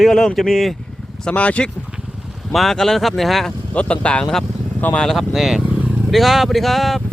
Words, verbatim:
นี่ก็เริ่มจะมีสมาชิกมากันแล้วนะครับเนี่ยฮะรถต่างๆนะครับเข้ามาแล้วครับเนี่ยสวัสดีครับสวัสดีครับ